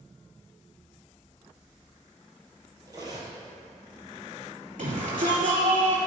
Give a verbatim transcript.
Come on!